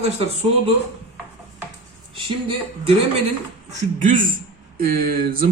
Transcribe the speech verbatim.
Arkadaşlar soğudu. Şimdi Dremel'in şu düz e, zımpara